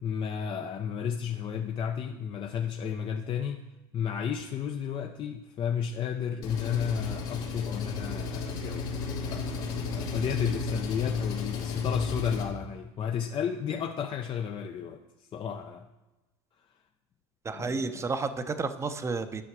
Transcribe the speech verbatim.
ما ما مارستش الهوايات بتاعتي، ما دخلتش اي مجال تاني، معيش فلوس دلوقتي، فمش قادر ان انا اخطب او ان انا اتجوز. ف- فديت السلبيات او الستاره السوداء اللي على عيني. وهتسال دي اكتر حاجه شاغله بالي دلوقتي الصراحه. ده حقيقي بصراحة الدكاترة في مصر